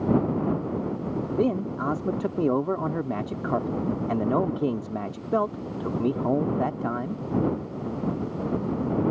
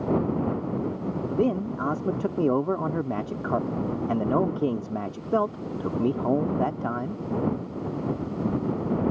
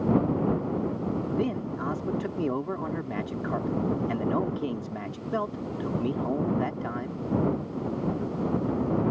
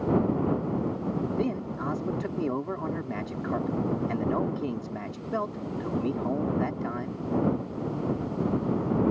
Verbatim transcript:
Then Ozma took me over on her magic carpet, and the Gnome King's magic belt took me home that time.